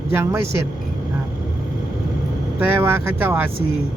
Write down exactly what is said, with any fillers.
ยังไม่เสร็จนะครับแต่ว่าข้าเจ้าอาจสิ